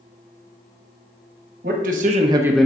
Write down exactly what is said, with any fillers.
What decision have you been